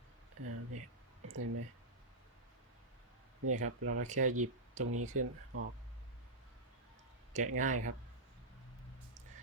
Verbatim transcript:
อ่าเนี่ยเห็นไหมนี่ครับเราก็แค่หยิบตรงนี้ขึ้นออกแกะง่ายครับ